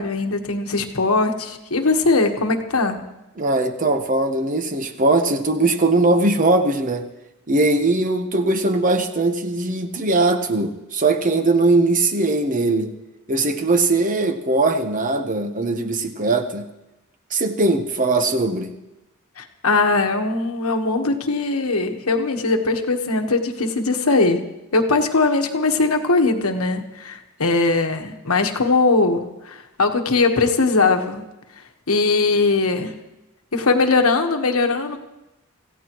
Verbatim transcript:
ainda tem os esportes. E você, como é que tá? Ah, então, falando nisso, em esportes, eu tô buscando novos hobbies, né? E aí eu tô gostando bastante de triatlo, só que ainda não iniciei nele. Eu sei que você corre, nada, anda de bicicleta. O que você tem para falar sobre? Ah, é um, é um mundo que realmente depois que você entra é difícil de sair. Eu particularmente comecei na corrida, né? É, mas como algo que eu precisava. E, e foi melhorando, melhorando.